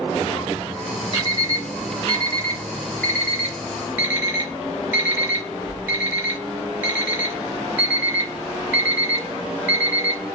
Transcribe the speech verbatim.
(no speech)